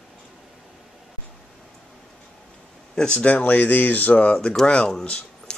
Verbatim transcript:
Incidentally, these uh, the grounds